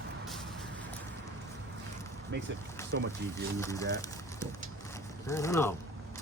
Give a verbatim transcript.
Makes it so much easier when you do that. I don't know.